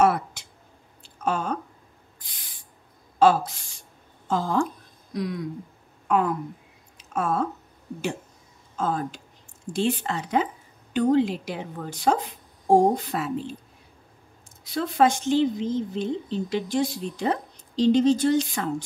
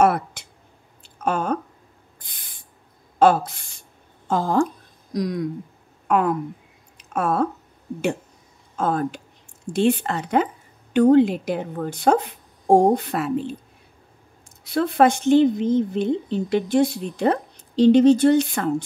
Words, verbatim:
ought, ox, ox, o, mm, om, o, d, odd. These are the two letter words of O family. So firstly we will introduce with the individual sounds.